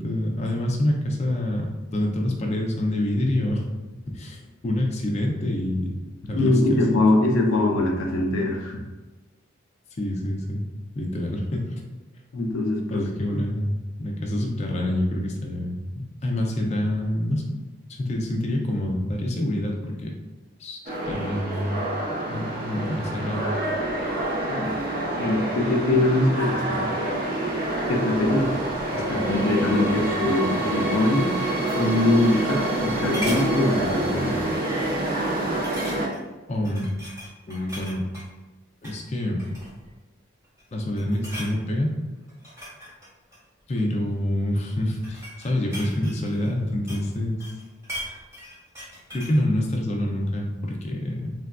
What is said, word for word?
Eh, además, una casa donde todas las paredes son de vidrio, un accidente y la verdad es Mm, Y que se sí. fue, y se fue abajo la casa entera. Sí, sí, sí, literalmente. Entonces, Así pues, que una, una casa subterránea yo creo que estaría bien. Además, sienta, no sé, senti- sentiría como, daría seguridad porque pues, estaría en un lugar cerrado. ¿y tú qué opinas de esto? ¿Qué preferís? ¿Estar completamente solo y único o nunca estar solo por el resto de tu vida? Oh, uy, bueno, es que la soledad me, sí me pega, pero, ¿sabes? Yo prefiero soledad, entonces creo que no, no estar solo nunca, porque